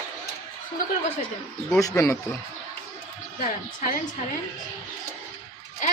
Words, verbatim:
সুন্দর করে বসাই দেন। বসবেন না তো, দাঁড়ান, ছাড়েন ছাড়েন।